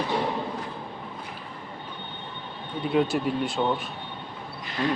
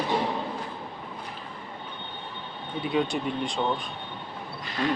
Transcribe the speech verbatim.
এদিকে হচ্ছে দিল্লি শহর।